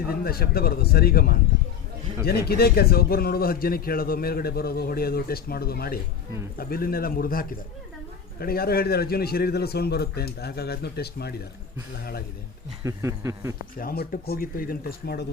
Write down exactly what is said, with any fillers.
ಇದರಿಂದ ಶಬ್ದ ಬರೋದು ಸರಿಗಮ ಅಂತ. ಜನಕ್ಕೆ ಇದೇ ಕೆಲಸ, ಒಬ್ಬರು ನೋಡೋದು ಹತ್ತು ಜನಕ್ಕೆ ಹೇಳೋದು, ಮೇಲ್ಗಡೆ ಬರೋದು, ಹೊಡೆಯೋದು, ಟೆಸ್ಟ್ ಮಾಡೋದು ಮಾಡಿ ಆ ಬಿಲ್ಲನ್ನೆಲ್ಲ ಮುರಿದು ಹಾಕಿದ್ದಾರೆ. ಕಡೆಗೆ ಯಾರೋ ಹೇಳಿದ್ದಾರೆ ಅರ್ಜುನ ಶರೀರದಲ್ಲೂ ಸೌಂಡ್ ಬರುತ್ತೆ ಅಂತ, ಹಾಗಾಗಿ ಅದನ್ನು ಟೆಸ್ಟ್ ಮಾಡಿದ್ದಾರೆ, ಎಲ್ಲ ಹಾಳಾಗಿದೆ ಅಂತ. ಯಾವ ಮಟ್ಟಕ್ಕೆ ಹೋಗಿತ್ತು ಇದನ್ನು ಟೆಸ್ಟ್ ಮಾಡೋದು